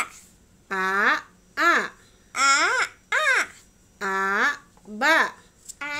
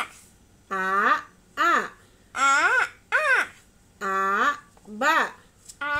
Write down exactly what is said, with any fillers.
A, A. A, A. A, ba.